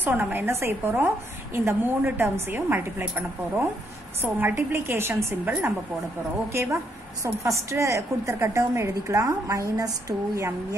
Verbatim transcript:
So நம்ம என்ன செய்ய போறோம் இந்த மூணு டேர்ம்ஸையும் மல்டிப்ளை பண்ண போறோம் சோ மல்டிப்ளிகேஷன் சிம்பல் நம்ம போட போறோம் ஓகேவா சோ ஃபர்ஸ்ட் கொடுத்திருக்க டேர்ம் எழுதிக்கலாம் minus two m